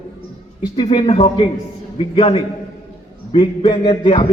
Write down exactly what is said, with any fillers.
Stephen Hawkings বিজ্ঞানী big bang এর যে